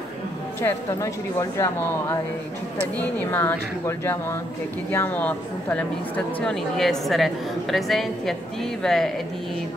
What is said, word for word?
Certo, noi ci rivolgiamo ai cittadini, ma ci rivolgiamo anche, chiediamo appunto alle amministrazioni di essere presenti, attive e di